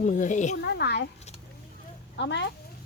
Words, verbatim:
มือเองพูดหลายๆเอาไหม